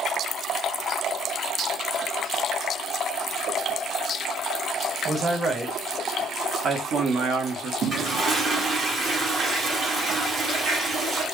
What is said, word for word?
Was I right? I flung my arms this way.